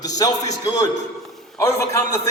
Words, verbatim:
The selfie's good. Overcome the thing.